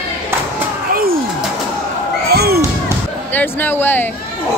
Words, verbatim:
There's no way.